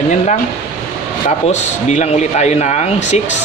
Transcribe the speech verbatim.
Ganyan lang. Tapos, bilang ulit tayo ng six.